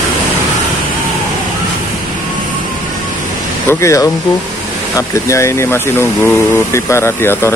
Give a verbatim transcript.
Oke ya omku, update-nya ini masih nunggu pipa radiator